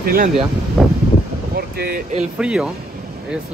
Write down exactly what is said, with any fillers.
Finlandia, porque el frío es